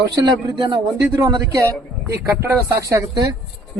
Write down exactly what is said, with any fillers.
ಕೌಶಲ್ಯ ಅಭಿವೃದ್ಧಿಯನ್ನು ಹೊಂದಿದ್ರು ಅನ್ನೋದಕ್ಕೆ ಈ ಕಟ್ಟಡವೇ ಸಾಕ್ಷಿ ಆಗುತ್ತೆ.